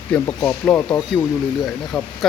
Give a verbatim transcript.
เตรียมประกอบล่อต่อคิวอยู่เรื่อยๆนะครับ